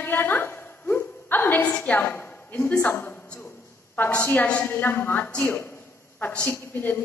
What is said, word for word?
किया था। अब नेक्स्ट क्या हुआ, എന്ത് സംഭവിച്ചു? പക്ഷി ആ ശീലം മാറ്റിയോ? പക്ഷിക്ക് പിന്നെ